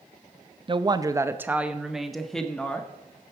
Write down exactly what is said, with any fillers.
No wonder that Italian remained a hidden art.